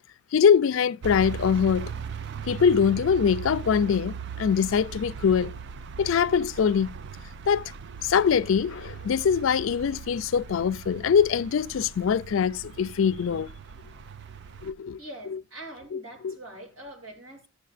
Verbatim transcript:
Hidden behind pride or hurt. People don't even wake up one day and decide to be cruel. It happens slowly. That subtly, this is why evil feels so powerful and it enters through small cracks if we ignore. Yes, and that's why awareness